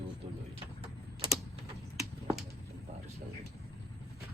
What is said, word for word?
tutuloy.